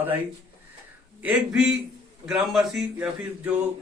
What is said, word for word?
आई। एक भी ग्रामवासी या फिर जो